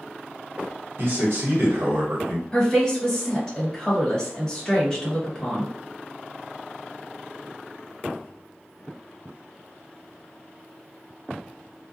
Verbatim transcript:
He succeeded, however. Her face was set and colorless and strange to look upon.